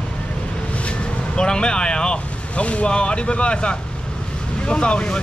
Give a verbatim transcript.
Còn thằng mẹ ai à hả? Không ngủ à, đi bơi bơi sao? Con tàu đi bơi.